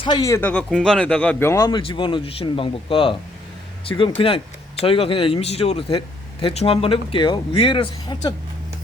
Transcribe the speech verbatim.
사이에다가 공간에다가 명암을 집어넣어 주시는 방법과 지금 그냥 저희가 그냥 임시적으로 대, 대충 한번 해볼게요. 위에를 살짝